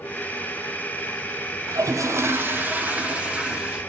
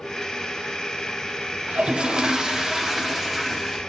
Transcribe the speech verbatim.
(no speech)